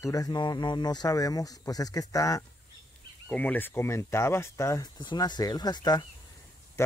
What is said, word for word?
temperaturas no, no, no sabemos. Pues es que está, como les comentaba, está, esto es una selva, está...